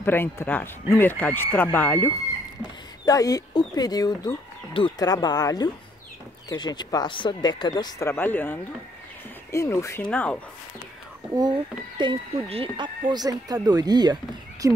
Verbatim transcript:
para entrar no mercado de trabalho. Daí o período do trabalho, que a gente passa décadas trabalhando, e no final o tempo de aposentadoria, que